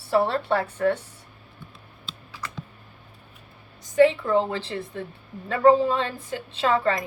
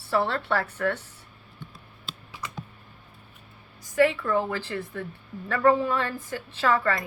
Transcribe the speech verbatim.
solar plexus, sacral, which is the number one chakra